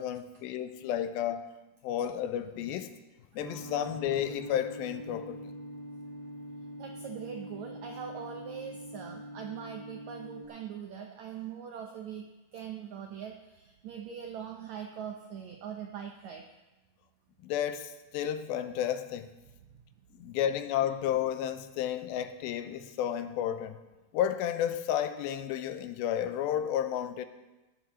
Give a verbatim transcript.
one feels like a whole other beast. Maybe someday if I train properly. That's a great goal. I have always uh, admired people who can do that. I am more of a weekend warrior, maybe a long hike of a, or a bike ride. That's still fantastic. Getting outdoors and staying active is so important. What kind of cycling do you enjoy, road or mountain?